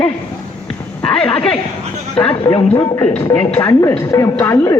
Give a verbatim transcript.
ராகேஷ், என் மூக்கு, என் கண்ணு, என் பல்லு